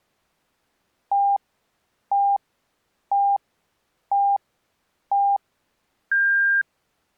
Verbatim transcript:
(no speech)